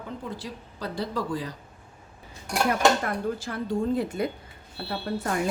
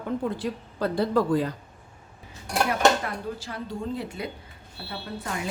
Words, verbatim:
आपण पुढची पद्धत बघूया. इथे आपण तांदूळ छान धुवून घेतलेत. आता आपण चाळणी